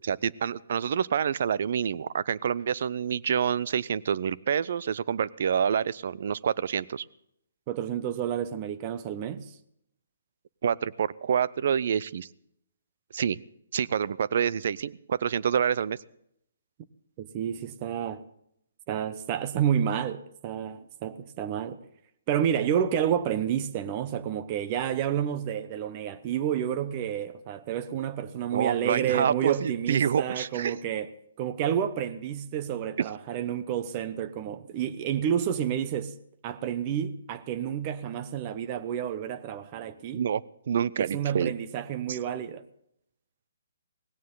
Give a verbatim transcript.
O sea, a, ti- a no- a nosotros nos pagan el salario mínimo. Acá en Colombia son un millón seiscientos mil pesos. Eso convertido a dólares son unos cuatrocientos. Cuatrocientos dólares americanos al mes. Cuatro por cuatro, diez. Sí, sí, cuatro por cuatro, dieciséis. Sí, cuatrocientos dólares al mes. Pues sí, sí está, está, está, está muy mal, está, está, está mal. Pero mira, yo creo que algo aprendiste, ¿no? O sea, como que ya, ya hablamos de, de lo negativo, yo creo que, o sea, te ves como una persona muy No, no hay alegre, nada muy positivo. optimista, como que, como que algo aprendiste sobre trabajar en un call center, como, y, e incluso si me dices, aprendí a que nunca jamás en la vida voy a volver a trabajar aquí, No, nunca es ni un fe. aprendizaje muy válido.